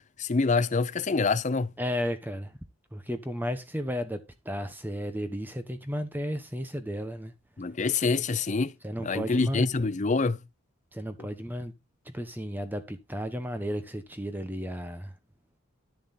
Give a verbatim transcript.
Similar, senão fica sem graça, não. É, cara. Porque por mais que você vai adaptar a série ali, você tem que manter a essência dela, né? Manter a essência, assim, Você não a pode man... inteligência do Joel. Você não pode man... tipo assim, adaptar de uma maneira que você tira ali a